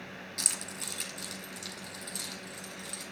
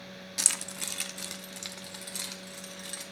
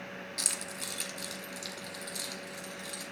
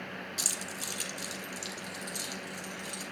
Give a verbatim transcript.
(no speech)